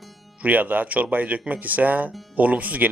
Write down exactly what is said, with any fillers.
Rüyada çorbayı dökmek ise olumsuz gelir.